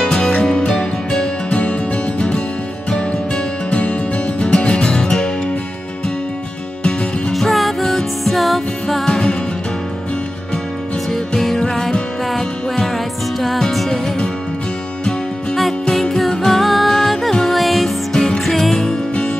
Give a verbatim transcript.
Traveled so far to be right back where I started. I think of all the wasted days